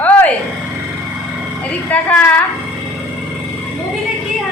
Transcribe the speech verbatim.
ওই এদিক টাকা।